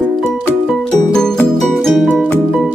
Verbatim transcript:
(no speech)